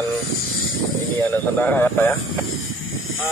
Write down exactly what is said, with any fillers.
Ini ada tentara apa ya?